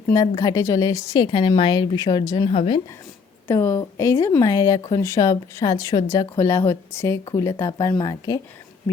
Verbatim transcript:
নাথ ঘাটে চলে এসেছি, এখানে মায়ের বিসর্জন হবেন। তো এই যে মায়ের এখন সব সাজসজ্জা খোলা হচ্ছে, খুলে তারপর মাকে